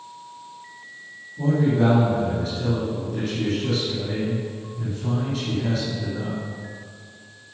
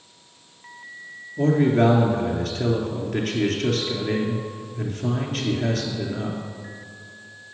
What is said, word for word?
Audrey Valentine has telephoned, but she has just got in, and finds she hasn't been up.